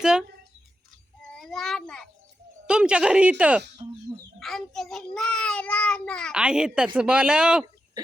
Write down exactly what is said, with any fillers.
आजचं तुमच्या घरी इथं आहे तच बोलव